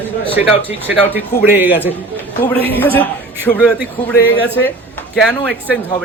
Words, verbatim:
সেটাও ঠিক সেটাও ঠিক খুব রেগে গেছে খুব রেগে গেছে শুভ্রজ্যোতি খুব রেগে গেছে কেন এক্সচেঞ্জ হবে